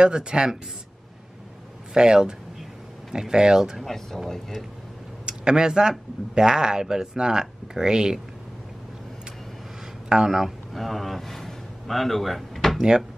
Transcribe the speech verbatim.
The temps failed. They failed. You might still like it. I mean, it's not bad, but it's not great. I don't know. I don't know. My underwear. Yep.